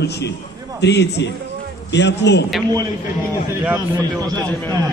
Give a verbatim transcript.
Третий. Биатлон.